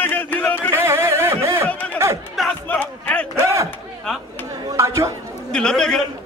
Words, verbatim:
Acho? Di lebih kan?